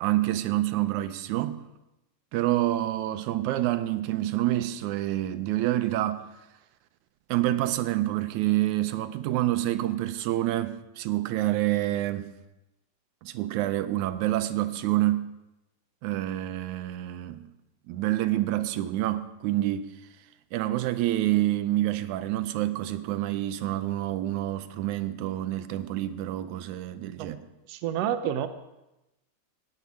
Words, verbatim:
anche se non sono bravissimo, però sono un paio d'anni che mi sono messo e devo dire la verità, è un bel passatempo perché soprattutto quando sei con persone si può creare, si può creare una bella situazione, eh, belle vibrazioni, va? Quindi è una cosa che mi piace fare. Non so, ecco, se tu hai mai suonato uno, uno strumento nel tempo libero o cose del genere. No, suonato no,